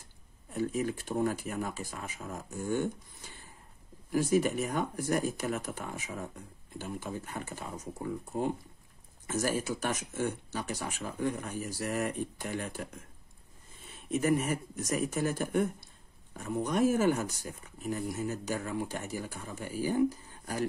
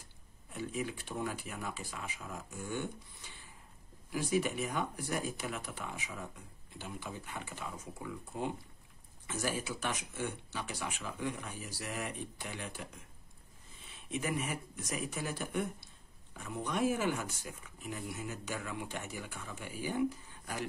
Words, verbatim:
الإلكترونات هي ناقص عشرة أو، نزيد عليها زائد ثلاثة عشر أو. إذا من طبيعة الحال كتعرفوا كلكم زائد ثلاثطاش أو ناقص عشرة أو راهي زائد ثلاثة أو. إذا هاد زائد ثلاثة أو راه مغايرة لهاد الصفر. هنا هنا الذرة متعادلة كهربائيا،